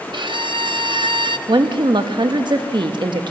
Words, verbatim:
One can look hundreds of feet into